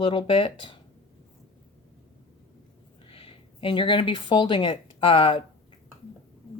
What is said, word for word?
a little bit. And you're going to be folding it uh,